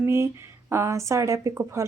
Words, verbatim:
मी साड्या पिकोफॉल